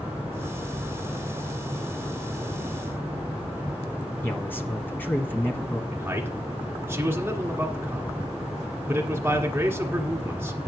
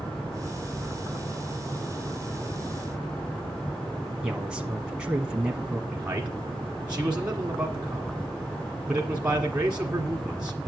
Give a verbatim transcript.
You always spoke the truth and never broke it. Height? She was a little above the common, but it was by the grace of her movements